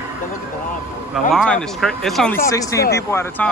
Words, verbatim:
The line is crazy. It's only sixteen people at a time.